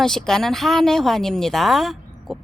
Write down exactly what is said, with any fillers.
시가는 한해환입니다.